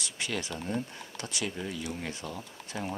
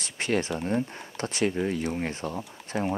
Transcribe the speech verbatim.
씨피에서는 터치를 이용해서 사용을